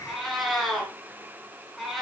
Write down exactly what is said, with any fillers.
(no speech)